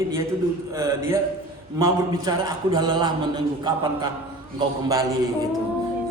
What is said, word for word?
Dia tuh uh, dia mau berbicara, aku udah lelah menunggu kapankah engkau kembali gitu.